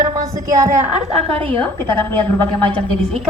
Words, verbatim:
Termasuk area art akario, kita akan melihat berbagai macam jenis ikan.